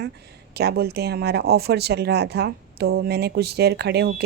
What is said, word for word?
क्या बोलते हैं हमारा ऑफ़र चल रहा था, तो मैंने कुछ देर खड़े होके